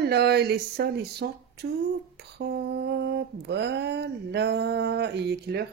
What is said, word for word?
Voilà, et les sols, ils sont tout propres. Voilà. Et il est quelle heure ?